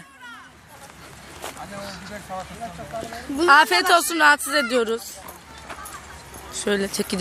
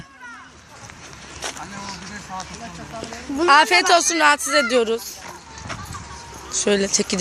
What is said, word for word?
Afiyet olsun, rahatsız ediyoruz. Şöyle çekeceğim.